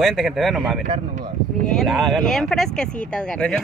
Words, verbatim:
Gente, gente, ve nomás, miren. Bien, bien fresquecitas, García.